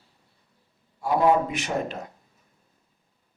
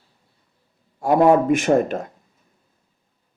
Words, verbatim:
আমার বিষয়টা।